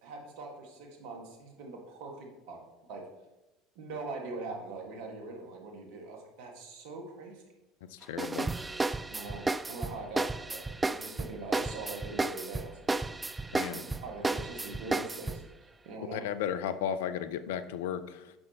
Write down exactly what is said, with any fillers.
had this dog for six months. He's been the perfect dog. Like, no idea what happened. Like, we had to get rid of him. Like, what do you do? I was like, that's so crazy. That's terrible. Uh, I don't know how I got it. Just thinking about it, so I didn't do that. Well, I better hop off. I got to get back to work.